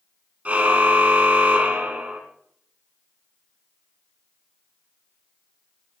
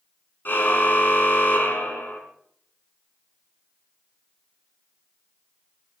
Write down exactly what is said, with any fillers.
(no speech)